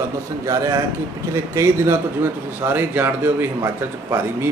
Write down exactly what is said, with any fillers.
ਦੱਸਣ ਜਾ ਰਿਹਾ ਹੈ ਕਿ ਪਿਛਲੇ ਕਈ ਦਿਨਾਂ ਤੋਂ ਜਿਵੇਂ ਤੁਸੀਂ ਸਾਰੇ ਹੀ ਜਾਣਦੇ ਹੋ ਵੀ ਹਿਮਾਚਲ 'ਚ ਭਾਰੀ ਮੀਂਹ